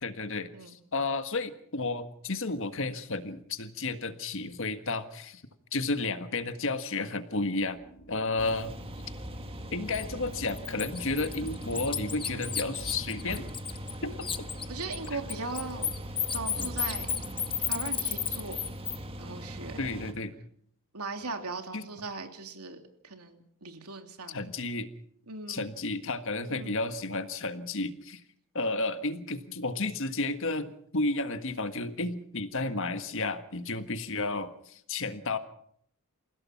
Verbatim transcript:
对对对，嗯呃，所以我其实我可以很直接的体会到，就是两边的教学很不一样。呃，应该这么讲，可能觉得英国你会觉得比较随便。我觉得英国比较专注在台湾去做科学，对对对，马来西亚比较专注在就是可能理论上，成绩，成嗯绩，他可能会比较喜欢成绩。呃呃，一个我最直接一个不一样的地方就是，诶，你在马来西亚你就必须要签到。